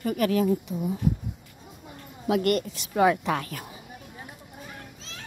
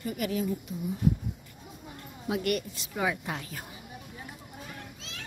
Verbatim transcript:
Yung area to, mag-i-explore tayo.